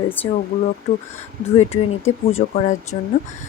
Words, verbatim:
হয়েছে ওগুলো একটু ধুয়ে টুয়ে নিতে পুজো করার জন্য।